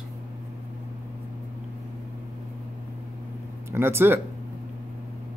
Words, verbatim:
And that's it.